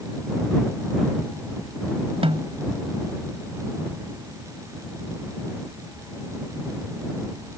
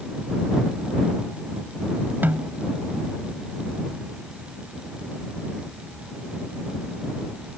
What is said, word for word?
(no speech)